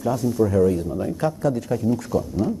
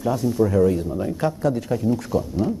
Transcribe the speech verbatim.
Flasim për heroizëm, ne ka ka diçka që nuk shkon, ëh?